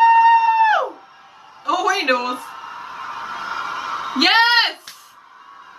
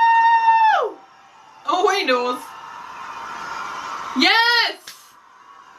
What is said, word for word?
Oh, he knows. Yes!